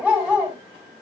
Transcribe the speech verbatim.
(no speech)